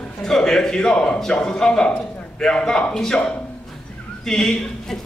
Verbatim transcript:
特别提到了饺子汤的两大功效。第一，